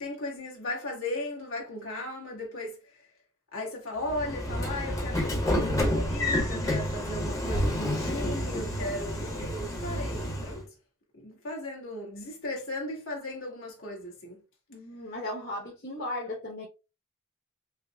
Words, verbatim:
tem coisinhas, vai fazendo, vai com calma, depois aí você fala, olha, fala, ah, eu quero fazer eu quero fazer um eu quero fazendo, desestressando e fazendo algumas coisas assim. Hum, mas é um hobby que engorda também.